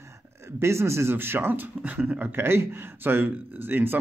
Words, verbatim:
Businesses have shut, okay? So in some